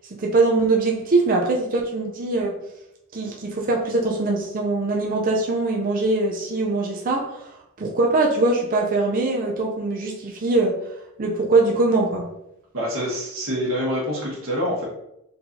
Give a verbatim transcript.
C'était pas dans mon objectif, mais après, si toi tu me dis, heu, qu'il qu'il faut faire plus attention à son alimentation et manger, heu, ci ou manger ça, pourquoi pas, tu vois? Je suis pas fermée, heu, tant qu'on me justifie, heu, le pourquoi du comment, quoi. Bah, ça c'est la même réponse que tout à l'heure, en fait.